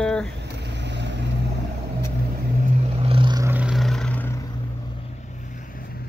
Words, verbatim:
there.